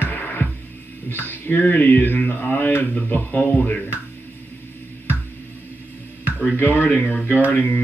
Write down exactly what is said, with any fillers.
Obscurity is in the eye of the beholder. Regarding, regarding